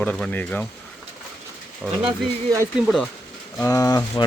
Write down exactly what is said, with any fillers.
Order பண்ணியிருக்கோம். Ice cream போடுவா